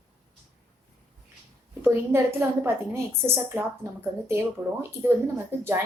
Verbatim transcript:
இப்போ இந்த இடத்துல வந்து பார்த்தீங்கன்னா எக்ஸஸாக கிளாத் நமக்கு வந்து தேவைப்படும். இது வந்து நமக்கு ஜாயின்